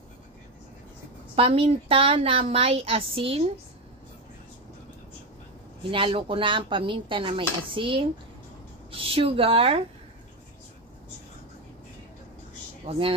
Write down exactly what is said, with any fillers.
Paminta na may asin. Hinalo ko na ang paminta na may asin. Sugar. Wag na